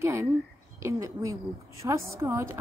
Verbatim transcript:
again, in that we will trust God